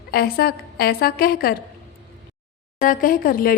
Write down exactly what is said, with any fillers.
ऐसा ऐसा कहकर ऐसा कहकर लड़की